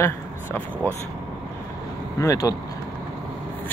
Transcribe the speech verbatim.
Совхоз. Ну, это вот